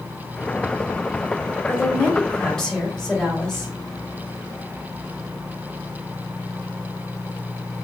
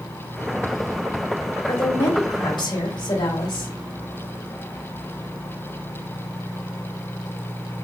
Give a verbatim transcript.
"Are there many crabs here?" said Alice.